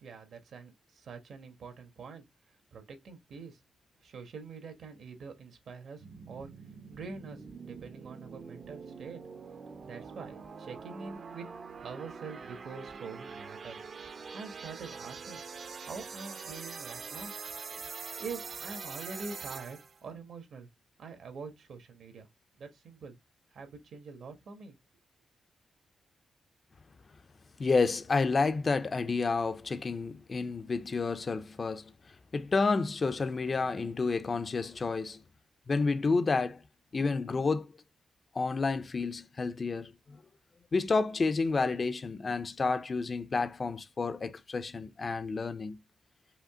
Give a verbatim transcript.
Yeah, that's an such an important point. Protecting peace. Social media can either inspire us or drain us depending on our mental state. That's why checking in with ourselves before scrolling matters. I've started asking how I'm feeling right now. If I'm already tired or emotional, I avoid social media. That's simple. Habit change a lot for me. Yes, I like that idea of checking in with yourself first. It turns social media into a conscious choice. When we do that, even growth online feels healthier. We stop chasing validation and start using platforms for expression and learning.